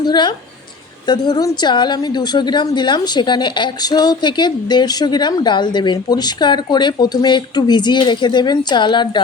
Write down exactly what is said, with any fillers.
বন্ধুরা, তো ধরুন চাল আমি দুশো গ্রাম দিলাম, সেখানে একশো থেকে দেড়শো গ্রাম ডাল দেবেন। পরিষ্কার করে প্রথমে একটু ভিজিয়ে রেখে দেবেন চাল আর ডাল।